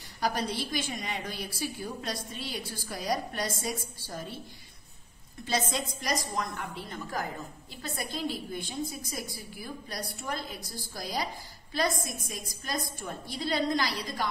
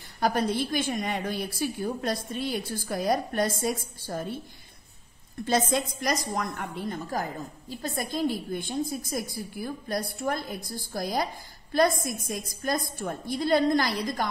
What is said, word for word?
அப்ப இந்த ஈக்குவேஷன் என்ன ஆயிடும் x cube plus three x square plus x sorry plus x plus one அப்படி நமக்கு ஆயிடும். இப்ப second equation six x cube plus twelve x square plus six x plus twelve. இதில இருந்து நான் எது